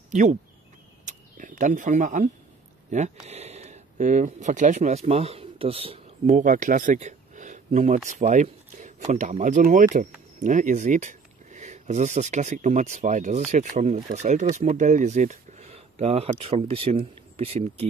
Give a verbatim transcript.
Jo, dann fangen wir an. Ja, äh, vergleichen wir erstmal das Mora Classic Nummer zwei von damals und heute. Ja, ihr seht, also das ist das Classic Nummer zwei. Das ist jetzt schon ein etwas älteres Modell. Ihr seht, da hat schon ein bisschen, bisschen G